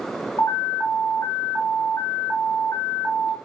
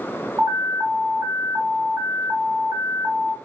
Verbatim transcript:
(no speech)